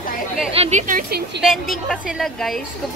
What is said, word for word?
Nandito yung chinchilla. Pending pa sila guys.